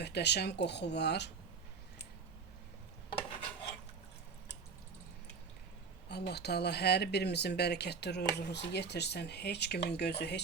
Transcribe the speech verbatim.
Möhtəşəm qoxu var. Allah Teala hər birimizin bərəkətli ruzumuzu yetirsin. Heç kimin gözü, heç